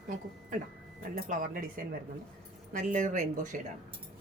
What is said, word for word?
നോക്കൂ, കണ്ടോ, നല്ല ഫ്ലവറിൻ്റെ ഡിസൈൻ വരുന്നുണ്ട്. നല്ലൊരു റെയിൻബോ ഷെയ്ഡാണ്.